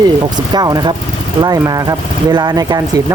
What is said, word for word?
หกสิบเก้านะครับไล่มาครับเวลาในการฉีด